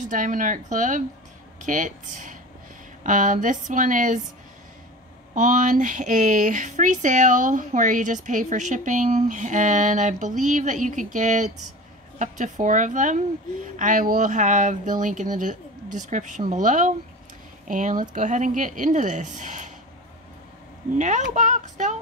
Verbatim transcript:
Diamond Art Club kit. Uh, this one is on a free sale where you just pay for shipping, and I believe that you could get up to four of them. I will have the link in the de description below, and let's go ahead and get into this. No box, no